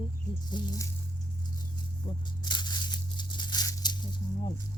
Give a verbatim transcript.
ไปทางโน้น